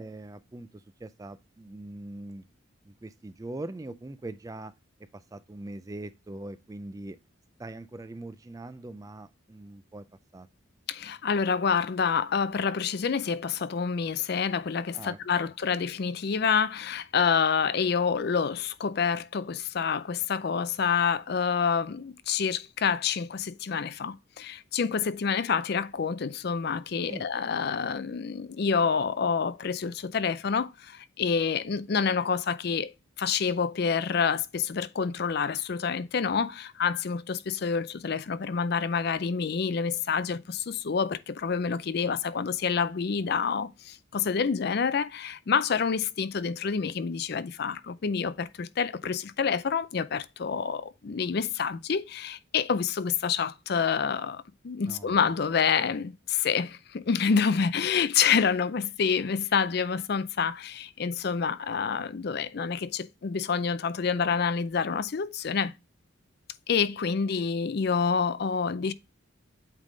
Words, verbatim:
è appunto successa, mhmm, in questi giorni o comunque già è passato un mesetto e quindi stai ancora rimurginando, ma un po' è passato? Allora guarda, uhm, per la precisione sì, è passato un mese da quella che è Ah, stata la okay. rottura definitiva, uhm, e io l'ho scoperto questa questa cosa, uhm, circa cinque settimane fa. cinque settimane fa ti racconto insomma che, Mh. uhm, io ho preso il suo telefono e n non è una cosa che facevo per spesso per controllare, assolutamente no, anzi molto spesso avevo il suo telefono per mandare magari email, messaggi al posto suo, perché proprio me lo chiedeva, sai quando si è alla guida o cose del genere, ma c'era un istinto dentro di me che mi diceva di farlo. Quindi ho aperto il tele ho preso il telefono e ho aperto i messaggi e ho visto questa chat, insomma, No. dove sì, dove c'erano questi messaggi abbastanza insomma, uhm, dove non è che c'è bisogno tanto di andare ad analizzare una situazione e quindi io ho dec